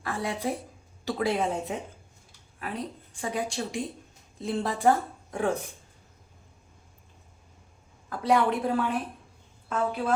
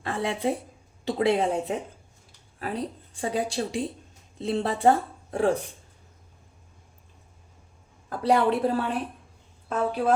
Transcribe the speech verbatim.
आल्याचे तुकडे घालायचे आणि सगळ्यात शेवटी लिंबाचा रस. आपल्या आवडीप्रमाणे पाव किंवा